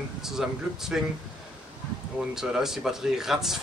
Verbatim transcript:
zu seinem Glück zwingen. Und äh, da ist die Batterie ratzfatz